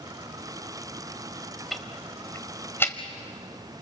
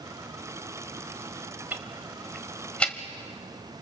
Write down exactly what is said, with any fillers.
(no speech)